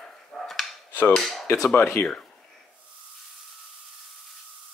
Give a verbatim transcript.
So it's about here.